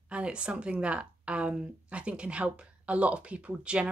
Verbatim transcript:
and it's something that um, I think can help a lot of people generate